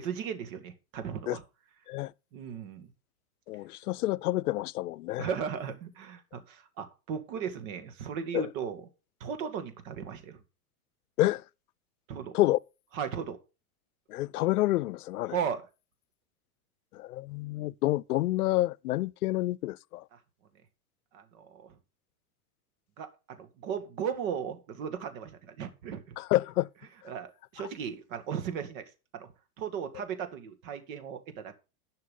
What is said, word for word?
別次元ですよね、食べ物は。ね、うん。もうひたすら食べてましたもんね。あ、僕ですね、それで言うと、トドの肉食べましたよ。えトド。トドはい、トド。え、食べられるんですね、あれ。はい。えー、ど、どんな、何系の肉ですか？あ、もうね、あのー、が、あの、ゴ、ゴムをずっと噛んでましたって感じ。正直あの、おすすめはしないです。あの、トドを食べたという体験を得ただ